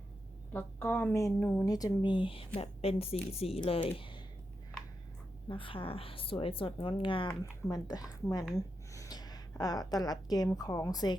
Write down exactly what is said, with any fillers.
แล้วก็เมนูนี่จะมีแบบเป็นสีๆเลยนะคะสวยสดงดงามเหมือนเหมือนตลับเกมของเซ